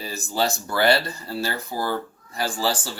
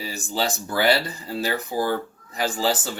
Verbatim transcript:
is less bred and therefore has less of